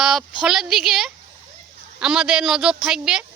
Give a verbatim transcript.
ফলের দিকে আমাদের নজর থাকবে।